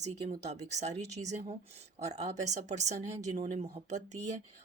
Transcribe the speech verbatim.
के मुताबिक सारी चीज़ें हों और आप ऐसा पर्सन हैं जिन्होंने मोहब्बत दी है